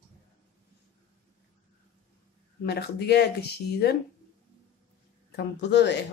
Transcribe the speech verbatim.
maraq digaaga shiidan kan budada ah